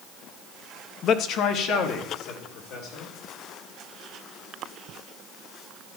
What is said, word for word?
Let's try shouting, said the professor.